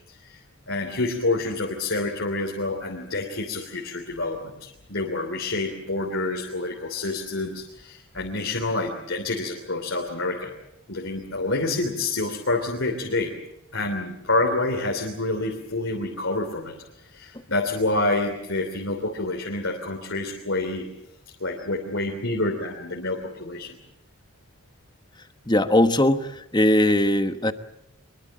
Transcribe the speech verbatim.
and huge portions of its territory as well, and decades of future development. They were reshaped borders, political systems, and national identities across South America, leaving a legacy that still sparks debate today. And Paraguay hasn't really fully recovered from it. That's why the female population in that country is way, like way, way bigger than the male population. Yeah. Also, uh,